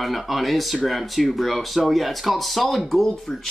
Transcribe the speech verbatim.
on, on Instagram too, bro. So yeah, it's called Solid Gold for